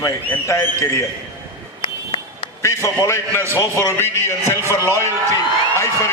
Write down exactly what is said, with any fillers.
my entire career. P for politeness, O for obedience, L for loyalty, I for